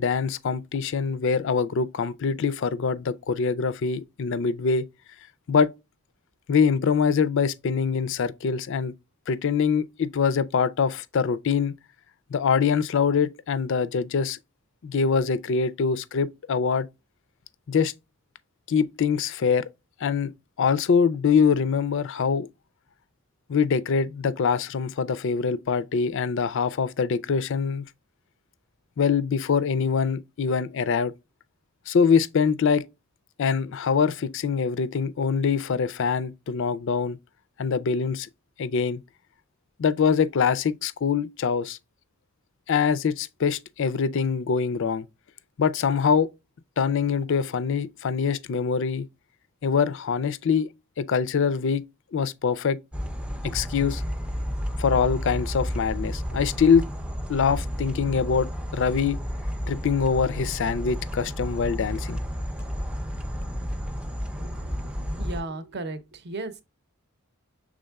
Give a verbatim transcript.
dance competition where our group completely forgot the choreography in the midway, but we improvised by spinning in circles and pretending it was a part of the routine. The audience loved it, and the judges gave us a creative script award. Just keep things fair. And also, do you remember how we decorate the classroom for the farewell party and the half of the decoration well before anyone even arrived? So we spent like an hour fixing everything only for a fan to knock down and the balloons again. That was a classic school chaos as its best, everything going wrong, but somehow turning into a funny funniest memory ever. Honestly, a cultural week was perfect excuse for all kinds of madness. I still laugh thinking about Ravi tripping over his sandwich custom while dancing. Yeah, correct. Yes,